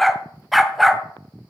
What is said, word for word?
(no speech)